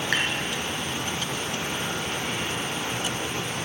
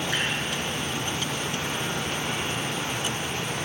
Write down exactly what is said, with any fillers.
(no speech)